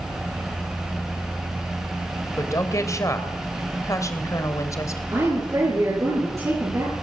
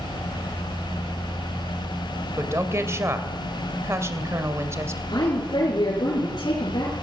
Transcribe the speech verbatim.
But don't get shot. Cautioned Colonel Winchester. I'm afraid we are going to be taken back